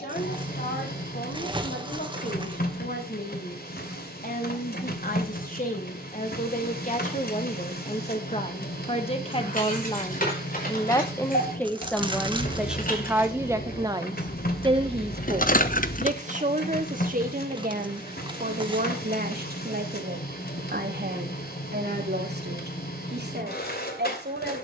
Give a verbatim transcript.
John start from Manila Pink was Navy, and the eyes strained as though they would catch her wonder and surprise, for Dick had gone blind, and left in his place someone that she could hardly recognize till he spoke. Dick's shoulders straightened again, for the words lashed like a whip. "I have, and I've lost it," he said, as soon as